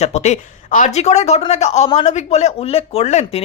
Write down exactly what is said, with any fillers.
বিচারপতি। আরজি করের ঘটনাকে অমানবিক বলে উল্লেখ করলেন তিনি।